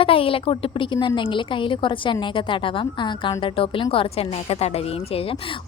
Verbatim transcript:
കയ്യിലൊക്കെ ഒട്ടിപ്പിടിക്കുന്നുണ്ടെങ്കിൽ കയ്യിൽ കുറച്ച് എണ്ണയൊക്കെ തടവാം. കൗണ്ടർ ടോപ്പിലും കുറച്ച് എണ്ണയൊക്കെ തടവിയതിന് ശേഷം